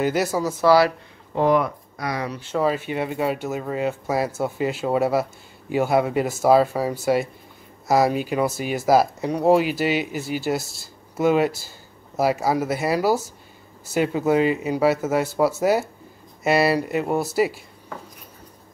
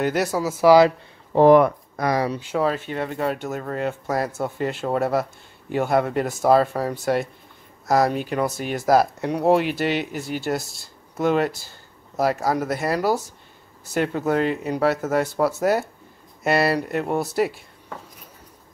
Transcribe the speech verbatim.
this on the side, or I'm sure if you've ever got a delivery of plants or fish or whatever, you'll have a bit of styrofoam, so um, you can also use that. And all you do is you just glue it like under the handles, super glue in both of those spots there, and it will stick.